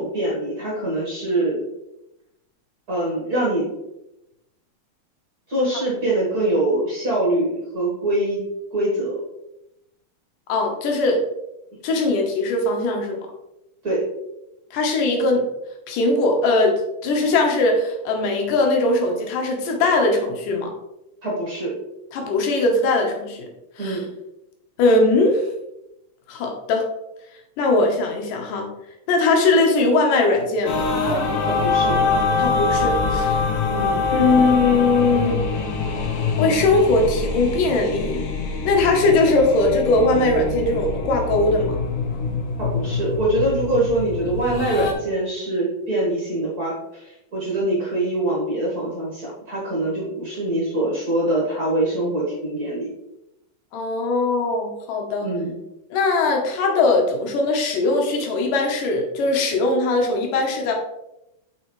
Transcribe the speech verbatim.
便利，它可能是嗯，让你做事变得更有效率和规规则。哦，这是这是你的提示方向是吗？对，它是一个苹果，呃，就是像是呃每一个那种手机，它是自带的程序吗？它不是。它不是一个自带的程序。嗯嗯，好的，那我想一想哈，那它是类似于外卖软件吗？它不是，它不是。嗯，为生活提供便利，那它是就是和这个外卖软件这种挂钩的吗？它不是。我觉得如果说你觉得外卖软件是便利性的话，我觉得你可以往别的方向想，它可能就不是你所说的它为生活提供便利。哦，好的。嗯。那它的怎么说呢？使用需求一般是，就是使用它的时候，一般是在